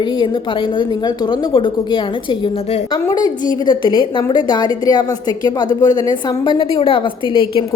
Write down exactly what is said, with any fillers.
വഴി എന്ന് പറയുന്നത് നിങ്ങൾ തുറന്നു കൊടുക്കുകയാണ് ചെയ്യുന്നത്. നമ്മുടെ ജീവിതത്തിലെ നമ്മുടെ ദാരിദ്ര്യാവസ്ഥയ്ക്കും അതുപോലെ തന്നെ സമ്പന്നതയുടെ അവസ്ഥയിലേക്കും